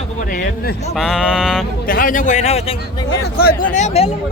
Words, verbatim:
ก็ไม่ได้เห็นปลาแต่เขายังเว้นเขายังยังคอยเพื่อนเห็น